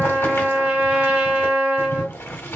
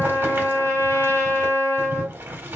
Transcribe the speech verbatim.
(no speech)